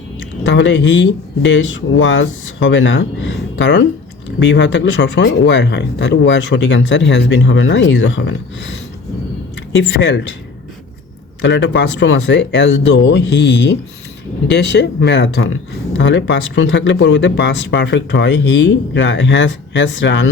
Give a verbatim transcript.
তাহলে he dash was হবে না, কারণ বি ভার্ব থাকলে সবসময় ওয়ার হয়, তাহলে ওয়ার সঠিক অ্যান্সার, হ্যাজ বিন হবে না, ইজও হবে না। হি ফেল্ট, তাহলে একটা পাস্ট ফর্ম আছে অ্যাজ দো হি ড্যাশে ম্যারাথন, তাহলে পাস্ট ফর্ম থাকলে পরবর্তীতে পাস্ট পারফেক্ট হয়, হি হ্যাজ হ্যাজ রান